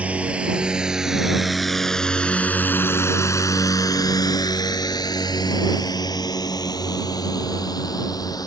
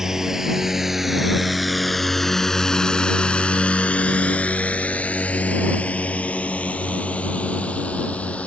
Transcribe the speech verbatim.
(no speech)